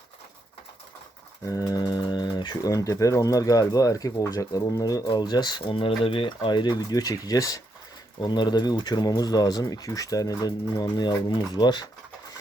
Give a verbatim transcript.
Ee, şu ön tepeler, onlar galiba erkek olacaklar. Onları alacağız. Onları da bir ayrı video çekeceğiz. Onları da bir uçurmamız lazım. iki üç tane de numanlı yavrumuz var.